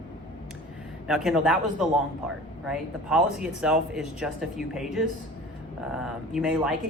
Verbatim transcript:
Now, Kendall, that was the long part, right? The policy itself is just a few pages. Um, you may like it,